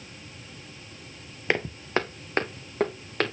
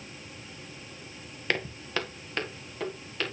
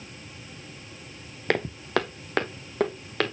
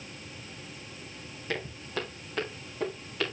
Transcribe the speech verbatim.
(no speech)